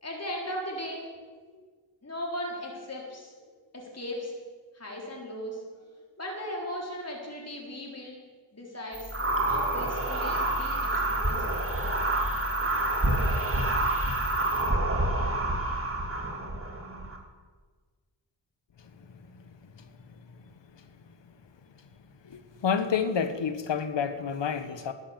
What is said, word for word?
At the end of the day, no one accepts, escapes highs and lows, but the emotional maturity we build decides how peacefully we experience both. One thing that keeps coming back to my mind is how